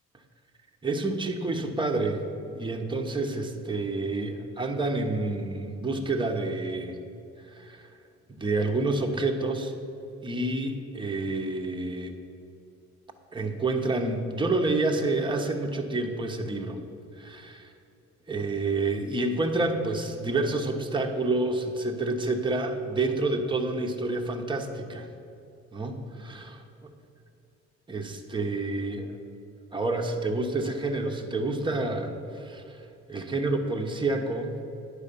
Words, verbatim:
Es un chico y su padre, y entonces este, andan en búsqueda de, de algunos objetos y eh, encuentran, yo lo leí hace, hace mucho tiempo ese libro, eh, y encuentran pues diversos obstáculos, etcétera, etcétera, dentro de toda una historia fantástica, ¿no? Este, ahora, si te gusta ese género, si te gusta el género policíaco,